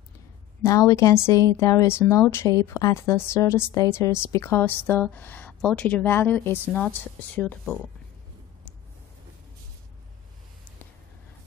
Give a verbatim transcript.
Now we can see there is no chip at the third status because the voltage value is not suitable.